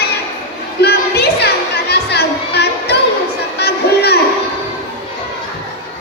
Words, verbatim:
Mabisang karasag patungo sa pag-unlad.